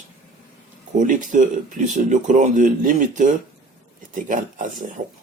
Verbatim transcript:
collecteur plus le courant de l'émetteur est égal à zéro.